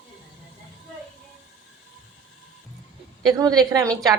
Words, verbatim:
দেখুন বন্ধুরা, এখানে আমি চার